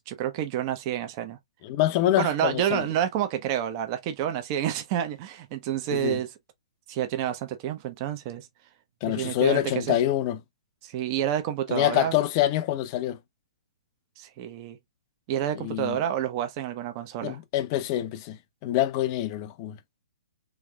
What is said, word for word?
Yo creo que yo nací en ese año. Más o Bueno, menos no, yo cuántos no, no años. es como que creo, la verdad es que yo nací en ese año. Sí, sí. Entonces, sí, ya tiene bastante tiempo, entonces. Claro, yo soy del Definitivamente que sí. ochenta y uno. Sí, y era de Tenía computadora. catorce años cuando salió. Sí. ¿Y era de Y computadora o lo jugaste en alguna em- consola? empecé, empecé. En blanco y negro lo jugué.